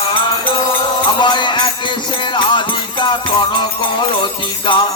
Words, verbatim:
আমায় একে সে রাধিকা কনক লতিকা